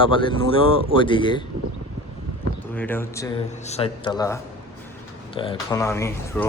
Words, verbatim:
আবালের নূরও ওইদিকে। তো এটা হচ্ছে সাততলা। তো এখন আমি